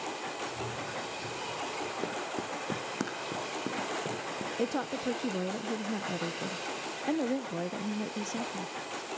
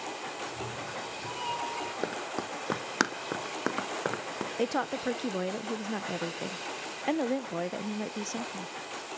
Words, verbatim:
They taught the perky boy that he was not everything, and the limp boy that he might be something.